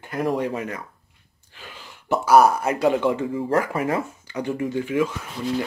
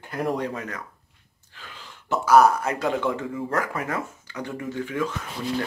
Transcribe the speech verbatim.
ten oh eight right now. But uh, I gotta go to do work right now. I'll just do this video.